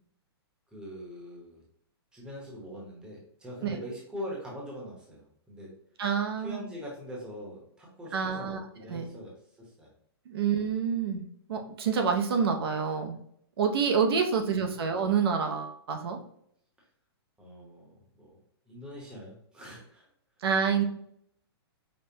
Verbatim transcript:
그 주변에서도 먹었는데 제가 근데 네. 멕시코를 가본 적은 없어요. 근데 아. 휴양지 같은 데서 타코 아 시켜서 그냥 네네. 했었었어요. 음. 어 진짜 맛있었나 봐요. 어디 어디에서 드셨어요? 어느 나라 가서? 어 뭐 인도네시아요. 아 인